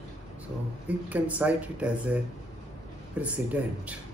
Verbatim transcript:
So we can cite it as a precedent.